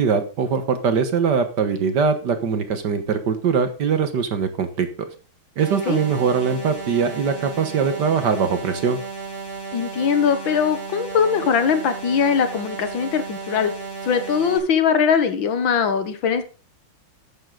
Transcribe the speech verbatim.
o for- fortalece la adaptabilidad, la comunicación intercultural y la resolución de conflictos. Estos también Ok, mejoran la empatía y la capacidad de trabajar bajo presión. entiendo, pero ¿cómo puedo mejorar la empatía y la comunicación intercultural? Sobre todo si hay barreras de idioma o diferencias.